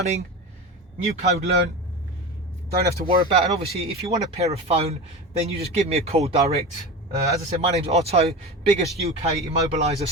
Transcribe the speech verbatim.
running, new code learnt, don't have to worry about it. And obviously if you want a pair of phone, then you just give me a call direct. Uh, as I said, my name's Otto, biggest U K immobiliser